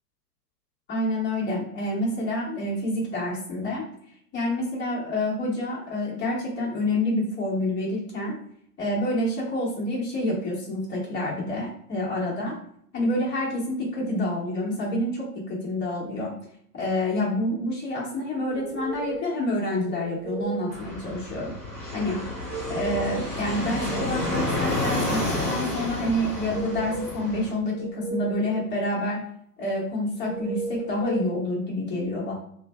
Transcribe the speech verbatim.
Aynen öyle. Eee, mesela, eee, fizik dersinde, yani, mesela, eee, hoca, eee, gerçekten önemli bir formül verirken, eee, böyle şaka olsun diye bir şey yapıyor sınıftakiler bir de, eee, arada. Hani, böyle herkesin dikkati dağılıyor. Mesela benim çok dikkatim dağılıyor. Eee, ya, bu bu şeyi aslında hem öğretmenler yapıyor hem öğrenciler yapıyor. Onu anlatmaya çalışıyorum. Hani, eee, yani, derse odaklanırsak ders bittikten sonra, hani, ya da dersin son beş on dakikasında böyle hep beraber Eee, konuşsak, gülüşsek daha iyi olur gibi geliyor bana.